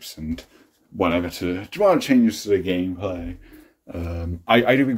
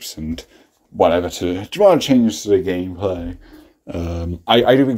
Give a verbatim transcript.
and whatever to try to change the gameplay. Um, I, I do think